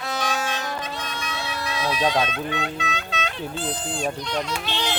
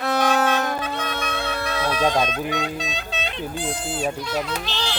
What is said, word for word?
मौजा गाडबुरी केली होती या ठिकाणी.